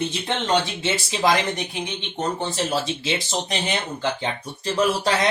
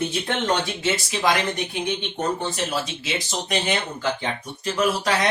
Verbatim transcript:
Digital logic gates के बारे में देखेंगे कि कौन कौन से लॉजिक गेट्स होते हैं, उनका क्या ट्रुथ टेबल होता है।